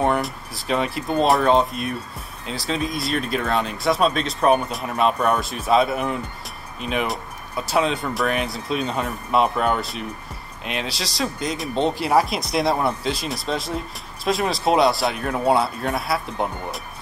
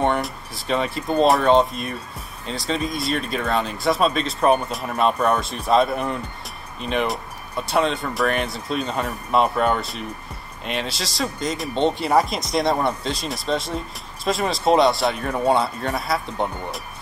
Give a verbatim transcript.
It's going to keep the water off you, and it's going to be easier to get around in, because that's my biggest problem with the one hundred mile per hour suits. I've owned, you know, a ton of different brands, including the one hundred mile per hour suit, and it's just so big and bulky, and I can't stand that when I'm fishing, especially especially when it's cold outside. You're going to want to you're going to have to bundle up.